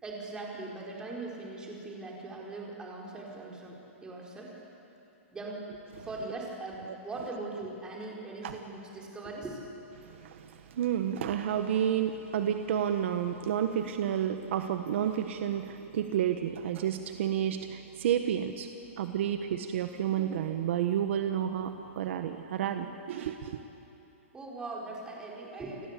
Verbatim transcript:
Exactly. By the time you finish, you feel like you have lived alongside friends from yourself them for years. Uh, what about you? Any recent books discoveries? Hmm, I have been a bit on um, non-fictional of a non-fiction kick lately. I just finished *Sapiens: A Brief History of Humankind* by Yuval Noah Harari. Harari. Oh wow, that's a heavy read.